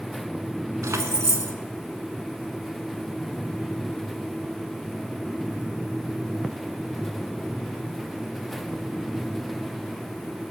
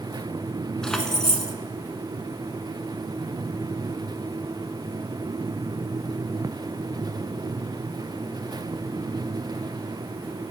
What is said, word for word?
(no speech)